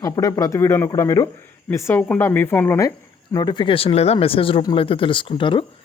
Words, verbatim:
అప్పుడే ప్రతి వీడియోను కూడా మీరు మిస్ అవ్వకుండా మీ ఫోన్లోనే నోటిఫికేషన్ లేదా మెసేజ్ రూపంలో అయితే తెలుసుకుంటారు.